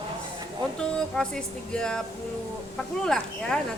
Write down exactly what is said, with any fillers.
Untuk OSIS tiga puluh empat puluh lah ya. Nah,